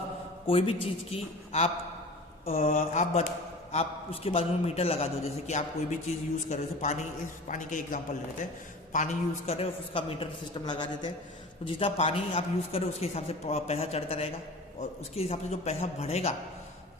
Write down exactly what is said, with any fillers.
कोई भी चीज़ की आप आप बत, आप उसके बाजू में मीटर लगा दो। जैसे कि आप कोई भी चीज़ यूज़ कर रहे हो, जैसे पानी, पानी का एग्जांपल ले लेते हैं। पानी यूज़ कर रहे हो, उसका मीटर सिस्टम लगा देते हैं, तो जितना पानी आप यूज़ कर रहे हो उसके हिसाब से पैसा चढ़ता रहेगा, और उसके हिसाब से जो पैसा बढ़ेगा